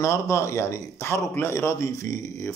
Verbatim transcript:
النهارده يعني تحرك لا ارادي في